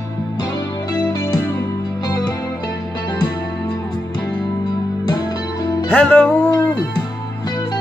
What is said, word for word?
Hello